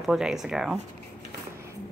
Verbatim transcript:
couple days ago.